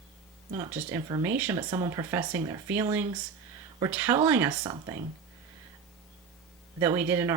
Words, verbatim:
not just information, but someone professing their feelings or telling us something that we didn't